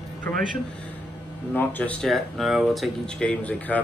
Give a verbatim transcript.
promotion? Not just yet, no, we'll take each game as it comes.